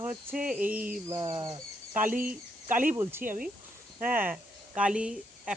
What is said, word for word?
হচ্ছে এই কালী কালী বলছি আমি, হ্যাঁ কালী